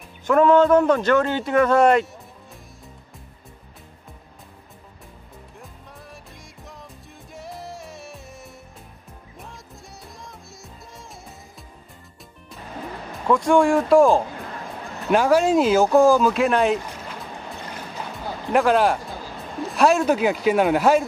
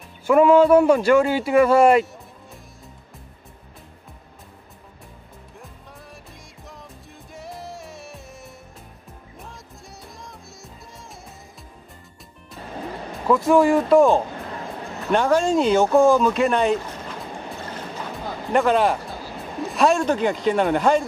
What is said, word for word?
そのままどんどん上流行ってください。コツを言うと、流れに横を向けない。だから入る時が危険なので、入る